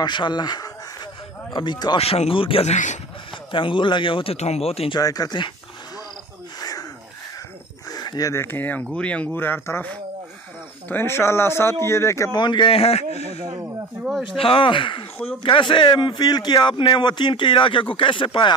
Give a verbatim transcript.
माशाल्लाह अभी काश अंगूर के पे अंगूर लगे होते तो हम बहुत इंजॉय करते। ये देखें ये अंगूर ही अंगूर है हर तरफ। तो इंशाल्लाह साथ ये देख के पहुँच गए हैं। हाँ, कैसे फील किया आपने वो तीन के इलाके को, कैसे पाया?